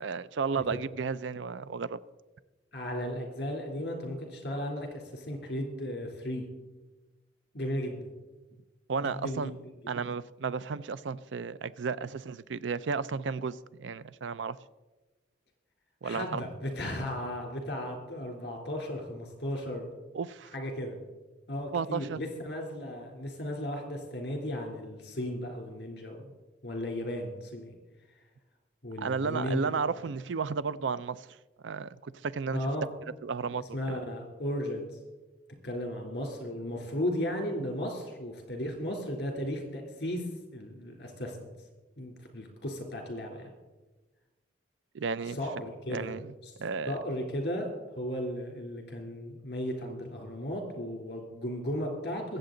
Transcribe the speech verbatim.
آه، ان شاء الله ابقى اجيب جهاز يعني واجرب. على الاجزاء القديمه انت ممكن تشتغل عندك اساسين كريد ثلاثة، جميله جدا هو انا جدا اصلا جدا انا جدا. ما بف- ما بفهمش اصلا في اجزاء اساسنز كريد، هي فيها اصلا كام جزء يعني عشان انا ما اعرفش، ولا ما تعرف؟ حبه بتاع بتاع اربعتاشر خمستاشر اوف. حاجه كده. اه كتير. سبعتاشر. لسه نازله لسه نازله واحده السنه دي عن الصين بقى والنينجا، ولا اليابان، الصين ايه، انا اللي انا اللي انا والنينجا. اعرفه ان في واحده برضو عن مصر، آه كنت فاكر ان انا شفتها كده في اه الاهرامات وكده. اسمها اورجنز، تتكلم عن مصر، والمفروض يعني ان مصر وفي تاريخ مصر ده تاريخ تأسيس الاساسنز في القصة بتاعت اللعبة يعني. يعني مش فاكر صقر كده، يعني. آه صقر كده هو اللي اللي كان ميت عند الأهرامات، والجمجمة بتاعته